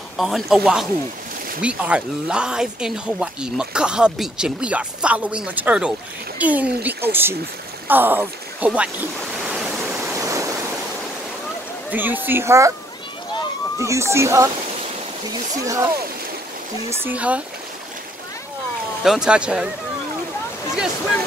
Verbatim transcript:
on Oahu. We are live in Hawaii, Makaha Beach, and we are following a turtle in the oceans of Hawaii. Do you see her? Do you see her? Do you see her? Do you see her? Don't touch her. He's gonna swim.